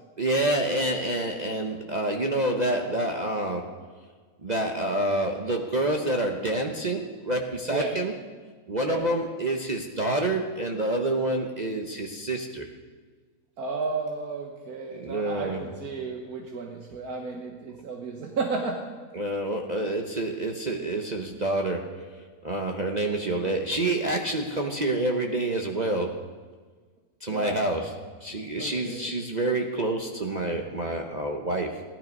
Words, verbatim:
Yeah, and and and uh, you know that that um that uh the girls that are dancing right beside him, one of them is his daughter, and the other one is his sister. Okay, now I Yeah. can see which one is. wh- I mean, it, it's obvious. Well, uh, it's a, it's a, it's his daughter. Uh, her name is Yolette. She actually comes here every day as well to my house. Wow. She she's Okay. she's very close to my my uh, wife.